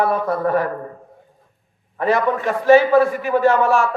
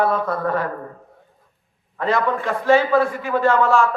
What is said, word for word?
चालला लागले आणि आपण कसल्याही परिस्थितीमध्ये आम्हाला